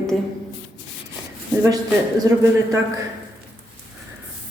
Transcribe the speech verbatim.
Бачите, зробили так